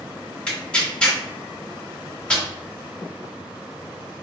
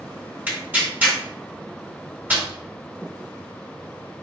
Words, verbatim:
(no speech)